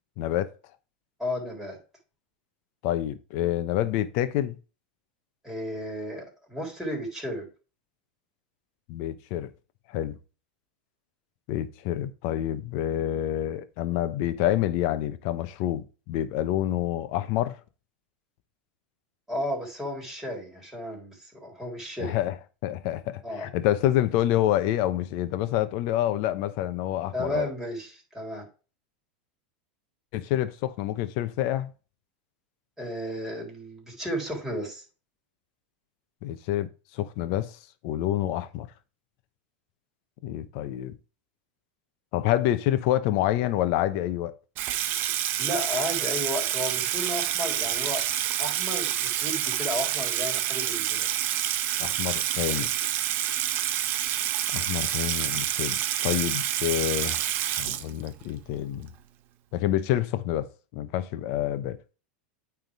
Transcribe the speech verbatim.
نبات. اه نبات. طيب آه نبات بيتاكل؟ إيه مصري بيتشرب. بيتشرب. حلو. بيتشرب. طيب آه اما بيتعمل يعني كمشروب بيبقى لونه احمر؟ اه بس هو مش شاي عشان بس هو مش شاي. اه انت مش لازم تقول لي هو ايه او مش ايه، انت بس هتقول لي اه او لا، مثلا ان هو احمر تمام اه. ماشي تمام. يتشرب سخن ممكن يتشرب ساقع؟ إيه بيتشرب سخن بس. بيتشرب سخن بس ولونه احمر. ايه طيب. طب هل بيتشرب في وقت معين ولا عادي اي وقت؟ لا عادي اي وقت، هو مش لونه احمر يعني، هو احمر مسود كده او احمر غامق حاجه زي كده. احمر غامق. احمر غامق مسود. طيب آه، اقول لك ايه تاني. لكن بيتشرب سخن بس ما ينفعش يبقى بارد.